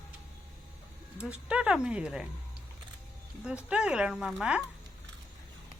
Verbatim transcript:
ଦୁଷ୍ଟ ଟମି ହେଇଗଲାଣି, ଦୁଷ୍ଟ ହେଇଗଲାଣି ମାମା।